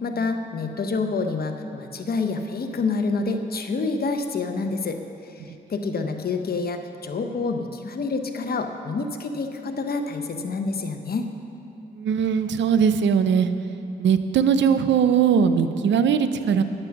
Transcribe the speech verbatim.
また、ネット情報には間違いやフェイクもあるので注意が必要なんです。適度な休憩や情報を見極める力を身につけていくことが大切なんですよね。うーん、そうですよね。ネットの情報を見極める力